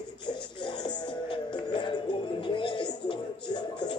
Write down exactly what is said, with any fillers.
(no speech)